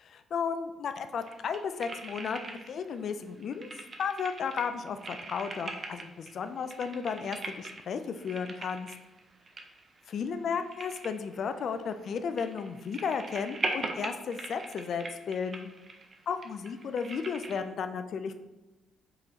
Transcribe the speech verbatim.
Nun, nach etwa drei bis sechs Monaten regelmäßigen Übens, da wirkt Arabisch oft vertrauter, also besonders wenn du dann erste Gespräche führen kannst. Viele merken es, wenn sie Wörter oder Redewendungen wiedererkennen und erste Sätze selbst bilden. Auch Musik oder Videos werden dann natürlich